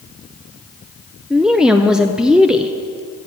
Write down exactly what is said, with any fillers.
Miriam was a beauty.